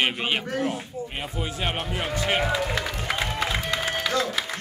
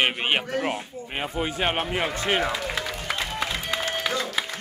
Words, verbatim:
Det är jättebra. Men jag får ju så jävla mjölksyra.